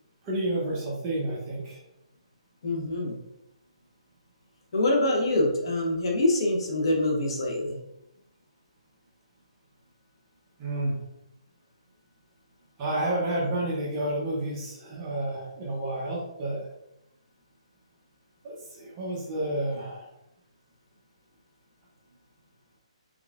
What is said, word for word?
Pretty universal theme, I think. And what about you? Um, have you seen some good movies lately? Mm. I haven't had money to go to movies uh, in a while, but let's see. What was the